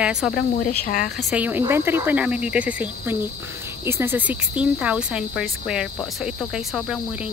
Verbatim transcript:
Kaya sobrang mura siya kasi yung inventory po namin dito sa Saint Monique is nasa sixteen thousand per square po. So ito guys, sobrang mura